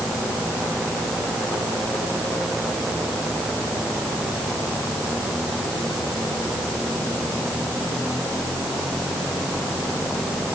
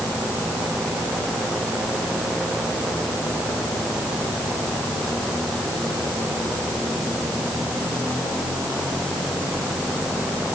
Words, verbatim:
(no speech)